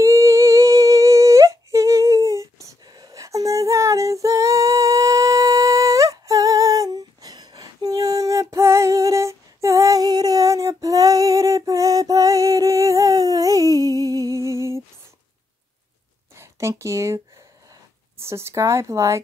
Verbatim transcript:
and the horizon. You played it, played it, and you played it, played, played it. Thank you. Subscribe, like,